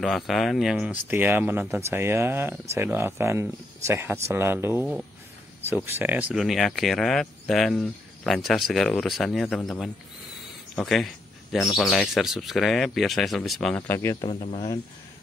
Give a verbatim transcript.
Doakan yang setia menonton saya, saya doakan sehat selalu, sukses dunia akhirat, dan lancar segala urusannya teman-teman. Oke, jangan lupa like, share, subscribe biar saya lebih semangat lagi ya teman-teman.